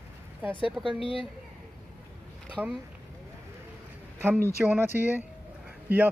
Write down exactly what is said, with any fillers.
ऐसे पकड़नी है, थंब थंब नीचे होना चाहिए या